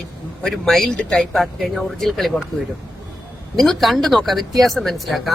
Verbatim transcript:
ഒരു mild type ആക്കി കഴിഞ്ഞാൽ ഒറിജിനൽ കളി പുറത്തു വരും. നിങ്ങൾ കണ്ടു നോക്കാം, വ്യത്യാസം മനസ്സിലാക്കാം.